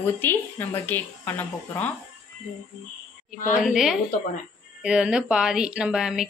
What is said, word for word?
ஊற்றி நம்ம கேக் பண்ண போகிறோம். இப்போ வந்து இது வந்து பாதி நம்ம மிக்ஸ்